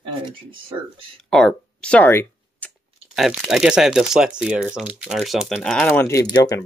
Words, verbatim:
Energy search. Or, sorry. I, have, I guess I have dyslexia or, some, or something. I don't want to keep joking about it.